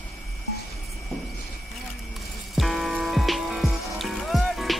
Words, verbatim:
(no speech)